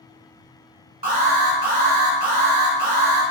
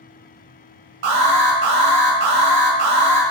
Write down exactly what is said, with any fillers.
(no speech)